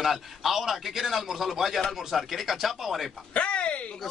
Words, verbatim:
Ahora, ¿qué quieren almorzar? Los voy a llevar a almorzar. ¿Quieren cachapa o arepa? ¡Hey!